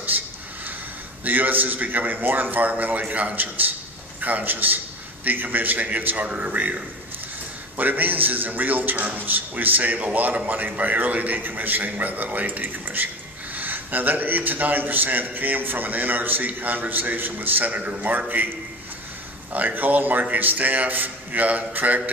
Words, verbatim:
The U S is becoming more environmentally conscious. conscious. Decommissioning gets harder every year. What it means is, in real terms, we save a lot of money by early decommissioning rather than late decommissioning. Now, that eight to nine percent came from an N R C conversation with Senator Markey. I called Markey's staff, got tracked